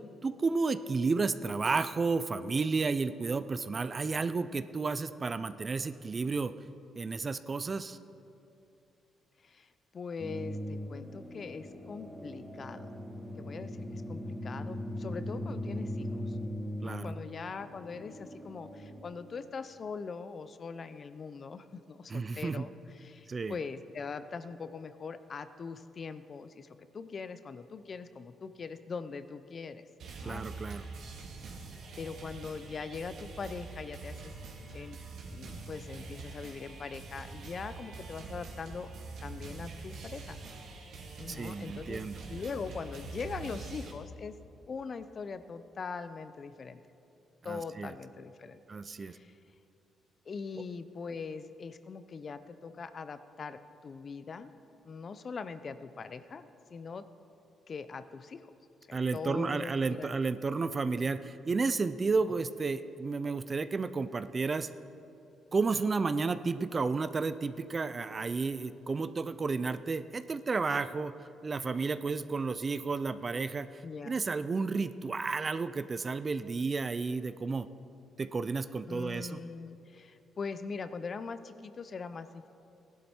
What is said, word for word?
¿Tú cómo equilibras trabajo, familia y el cuidado personal? ¿Hay algo que tú haces para mantener ese equilibrio en esas cosas? Pues te cuento que es complicado. Te voy a decir que es complicado, sobre todo cuando tienes hijos, ¿no? Claro, Cuando ya, cuando eres así como, cuando tú estás solo o sola en el mundo, ¿no? Soltero, sí, pues te adaptas un poco mejor a tus tiempos, si es lo que tú quieres, cuando tú quieres, como tú quieres, donde tú quieres, ¿no? claro, claro. Pero cuando ya llega tu pareja, ya te haces, en- mm, pues empiezas a vivir en pareja, ya como que te vas adaptando también a tu pareja, Sí, ¿no? Entonces, entiendo. luego cuando llegan los hijos, es una historia totalmente diferente, Así es, totalmente diferente. así es. O Y pues es como que ya te toca adaptar tu vida, no solamente a tu pareja, sino que a tus hijos. O sea, Al entorno al todo al ento gira. al entorno familiar. Y en ese sentido, este, me me gustaría que me compartieras cómo es una mañana típica o una tarde típica a ahí, cómo toca coordinarte entre el trabajo, la familia, como dices, con los hijos, la pareja. Ya. ¿Tienes algún ritual, algo que te salve el día ahí de cómo te coordinas con todo eso? Mm, pues mira, cuando eran más chiquitos era más difícil.